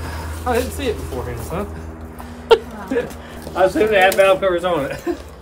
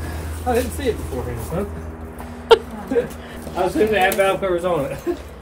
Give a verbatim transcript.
I didn't see it beforehand, huh? Wow. I assumed it had valve covers on it.